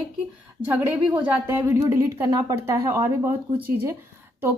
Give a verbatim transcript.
कि झगड़े भी हो जाते हैं, वीडियो डिलीट करना पड़ता है और भी बहुत कुछ चीज़ें। तो